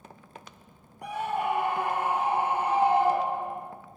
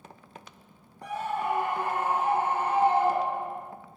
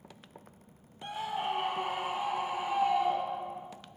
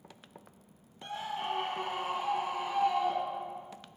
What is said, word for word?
(no speech)